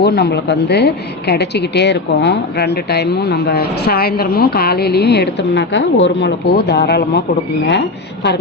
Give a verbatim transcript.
நம்மளுக்கு வந்து கிடைச்சிக்கிட்டே இருக்கும். ரெண்டு டைமும் நம்ம சாயந்தரமும் காலையிலையும் எடுத்தோம்னாக்கா ஒரு முளை பூ தாராளமாக கொடுக்குங்க. பாருங்க.